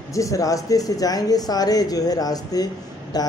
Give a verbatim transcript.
जिस रास्ते से जाएंगे सारे जो है रास्ते